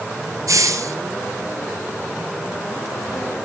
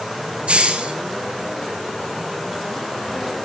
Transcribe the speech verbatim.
(no speech)